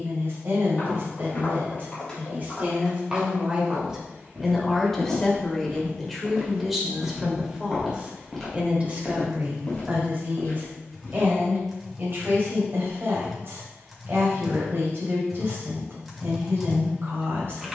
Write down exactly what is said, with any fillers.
In his enemies that lit, and he stands unrivalled in the art of separating the true conditions from the false in the discovery of disease, and in tracing effects accurately to their distant and hidden cause.